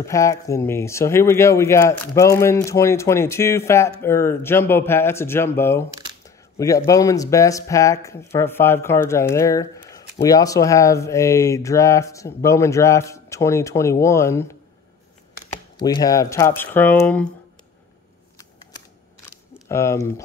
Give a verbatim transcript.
pack than me. So here we go. We got Bowman twenty twenty-two fat or jumbo pack. That's a jumbo. We got Bowman's Best pack for five cards out of there. We also have a draft, Bowman Draft twenty twenty-one. We have Topps Chrome. Um,